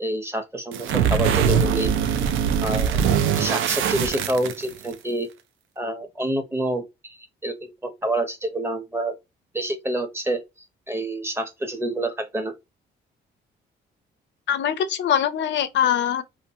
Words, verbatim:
এই স্বাস্থ্য সম্পন্ন খাবারগুলো বলি, আর শাকসবজি বেশি খাওয়া উচিত নাকি আহ অন্য কোনো এরকম কোনো খাবার আছে যেগুলো আমরা বেশি খেলে হচ্ছে এই স্বাস্থ্য ঝুঁকিগুলো থাকবে না? আমার কাছে মনে হয় আহ